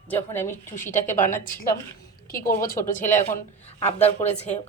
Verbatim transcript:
যখন আমি টুসিটাকে বানাচ্ছিলাম। কি করব, ছোট ছেলে এখন আবদার করেছে,